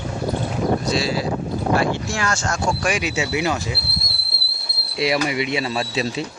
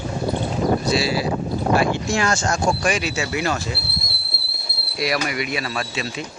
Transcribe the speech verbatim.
જે આ ઇતિહાસ આખો કઈ રીતે બન્યો છે એ અમે વિડીયોના માધ્યમથી